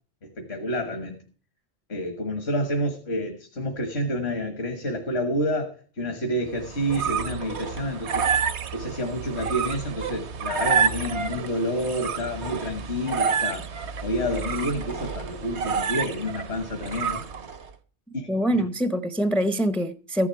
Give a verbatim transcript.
espectacular realmente. Eh, como nosotros hacemos, eh, somos creyentes de una creencia de la escuela Buda, de una serie de ejercicios, de una meditación, entonces se hacía mucho hincapié en eso, entonces la verdad no tenía ningún dolor, estaba muy tranquila, estaba, podía dormir bien, incluso hasta el pulso, tenía una panza también. Qué bueno, sí, porque siempre dicen que se